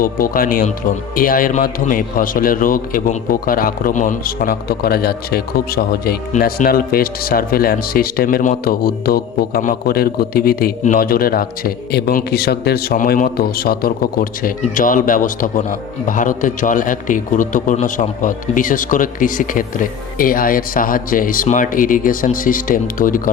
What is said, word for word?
ও পোকা নিয়ন্ত্রণ। এআই এর মাধ্যমে ফসলের রোগ এবং পোকার আক্রমণ শনাক্ত করা যাচ্ছে খুব সহজেই। ন্যাশনাল পেস্ট সার্ভেলেন্স সিস্টেমের মতো উদ্যোগ পোকামাকড়ের গতিবিধি নজরে রাখছে এবং কৃষকদের সময় মতো সতর্ক করছে। জল ব্যবস্থাপনা। ভারতের জল একটি গুরুত্বপূর্ণ সম্পদ, বিশেষ করে কৃষি ক্ষেত্রে। এআই এর সাহায্যে স্মার্ট ইরিগেশন সিস্টেম তৈরি করা